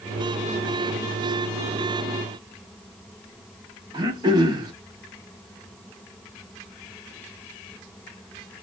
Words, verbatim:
(no speech)